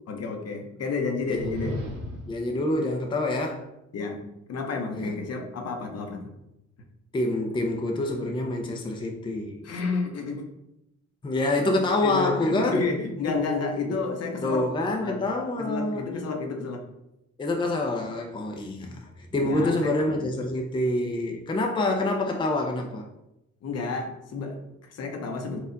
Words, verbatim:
Oke oke. Oke deh, janji deh, janji deh. Janji dulu, jangan ketawa ya. Ya, kenapa emang? Oke, oke, siap. Apa-apa tuh, apa tuh? Tim timku tuh sebenarnya Manchester City. Ya itu ketawa Itu, aku kan. enggak, enggak, enggak. Itu saya keselak. Tuh kan ketawa. Keselak, itu keselak, itu keselak. Itu keselak. Oh iya. Timku Ya, tuh saya sebenarnya Manchester City. Kenapa? Kenapa ketawa? Kenapa? enggak. Seba, saya ketawa sebe-